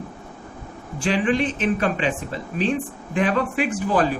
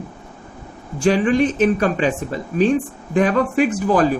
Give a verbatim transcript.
generally incompressible, means they have a fixed volume.